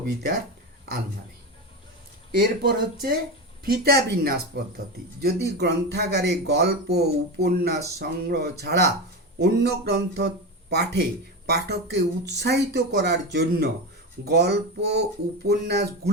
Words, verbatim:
ফিতার আলমারি। এরপর হচ্ছে ফিতা বিন্যাস পদ্ধতি। যদি গ্রন্থাগারে গল্প, উপন্যাস সংগ্রহ ছাড়া অন্য গ্রন্থ পাঠে পাঠককে উৎসাহিত করার জন্য গল্প উপন্যাসগুলি